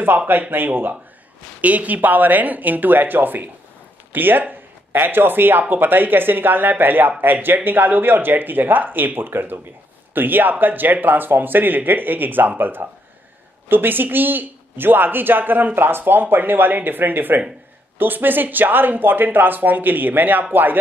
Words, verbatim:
आपका इतना ही होगा, a की power n into H of A. Clear? h of ए आपको पता ही कैसे निकालना है, पहले आप एच जेड निकालोगे और z की जगह a पुट कर दोगे। तो ये आपका z ट्रांसफॉर्म से रिलेटेड एक एग्जांपल था। तो बेसिकली जो आगे जाकर हम ट्रांसफॉर्म पढ़ने वाले हैं डिफरेंट डिफरेंट, तो उसमें से चार इंपॉर्टेंट ट्रांसफॉर्म के लिए मैंने आपको आइगन